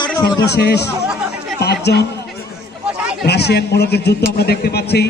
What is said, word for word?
সর্বশেষ পাঁচজন রাশিয়ান মোড়কের যুদ্ধ আমরা দেখতে পাচ্ছি।